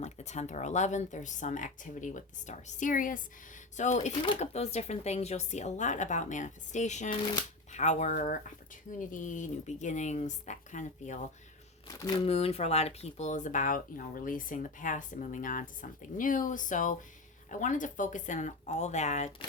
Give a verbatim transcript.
like the tenth or eleventh, there's some activity with the star Sirius. So if you look up those different things, you'll see a lot about manifestation, power, opportunity, new beginnings, that kind of feel. New moon for a lot of people is about, you know, releasing the past and moving on to something new. So I wanted to focus in on all that